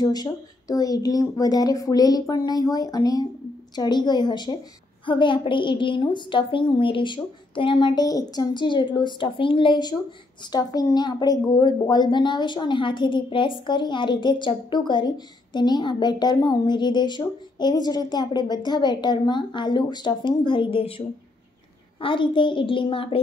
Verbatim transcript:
જોશો તો ઇડલી વધારે ફૂલેલી પણ નહીં હોય અને ચડી ગઈ હશે. હવે આપણે ઇડલીનું સ્ટફિંગ ઉમેરીશું. તો એના માટે એક ચમચી જેટલું સ્ટફિંગ લઈશું. સ્ટફિંગને આપણે ગોળ બોલ બનાવીશું અને હાથેથી પ્રેસ કરી આ રીતે ચપટું કરી તેને આ બેટરમાં ઉમેરી દઈશું. એવી જ રીતે આપણે બધા બેટરમાં આલુ સ્ટફિંગ ભરી દઈશું. આ રીતે ઇડલીમાં આપણે